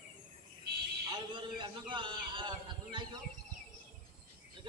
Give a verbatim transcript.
আর আপনাকে সাধু নাই তো